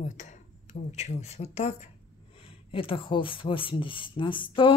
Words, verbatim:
Вот, получилось вот так. Это холст восемьдесят на сто.